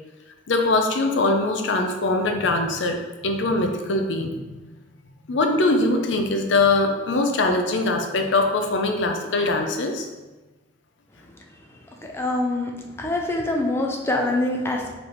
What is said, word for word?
The costumes almost transform the dancer into a mythical being. What do you think is the most challenging aspect of performing classical dances? Okay, um, I feel the most challenging aspect